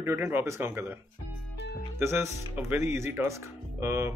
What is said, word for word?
Deodorant वापस काम कर रहा है. This is a very easy task. Uh,